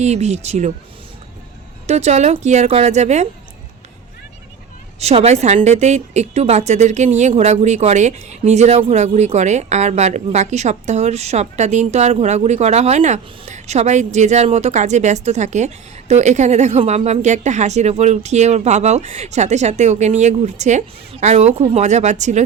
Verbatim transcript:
কি ভিড় ছিল। তো চলো কি আর করা যাবে, সবাই সানডেতেই একটু বাচ্চাদেরকে নিয়ে ঘোরাঘুরি করে, নিজেরাও ঘোরাঘুরি করে, আর বাকি সপ্তাহের সবটা দিন তো আর ঘোরাঘুরি করা হয় না, সবাই যে যার মতো কাজে ব্যস্ত থাকে। তো এখানে দেখো মাম্মামকে একটা হাসির ওপর উঠিয়ে ওর বাবাও সাথে সাথে ওকে নিয়ে ঘুরছে, আর ও খুব মজা পাচ্ছিল